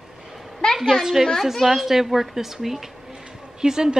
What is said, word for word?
Yesterday was his last day of work this week. He's in bed.